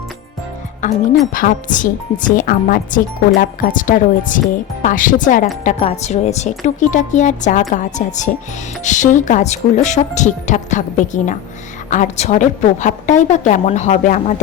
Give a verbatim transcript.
আমি না ভাবছি যে আমার যে গোলাপ গাছটা রয়েছে, পাশে যে আর একটা গাছ রয়েছে, টুকিটাকি আর যা গাছ আছে সেই গাছগুলো সব ঠিকঠাক থাকবে কি না, আর ঝড়ের প্রভাবটাই বা কেমন হবে আমাদের